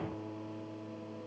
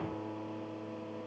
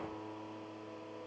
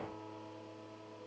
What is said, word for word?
(no speech)